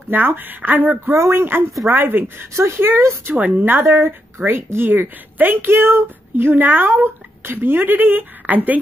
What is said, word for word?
now, and we're growing and thriving. So here's to another great year. Thank you, YouNow community, and thank